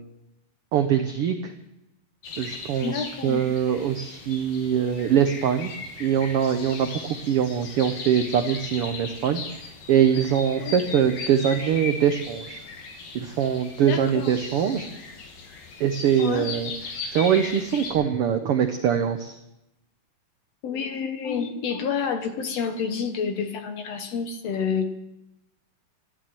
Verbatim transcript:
en Belgique, je pense euh, aussi euh, l'Espagne. Il y en a, il y en a beaucoup qui ont, qui ont fait de la médecine en Espagne et ils ont fait euh, des années d'échange. Ils font deux années D'accord. d'échange et c'est Ouais. euh, c'est enrichissant comme, euh, comme expérience. Oui, oui, oui. Et toi, du coup, si on te dit de, de faire un Erasmus, euh,